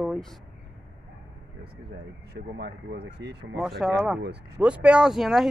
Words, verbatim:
Dois. Deus quiser. Chegou mais duas aqui, deixa eu mostrar aqui as duas. Duas P Ozinhas, né?